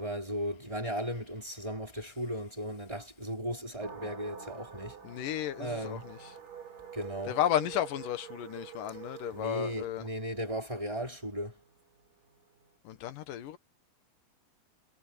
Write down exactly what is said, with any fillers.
Aber so, die waren ja alle mit uns zusammen auf der Schule und so. Und dann dachte ich, so groß ist Altenberge jetzt ja auch nicht. Nee, ist ähm, es auch nicht. Genau. Der war aber nicht auf unserer Schule, nehme ich mal an, ne? Der war, nee, äh, nee, nee, der war auf der Realschule. Und dann hat er Jura...